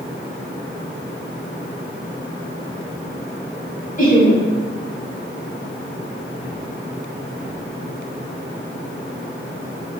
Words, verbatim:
(no speech)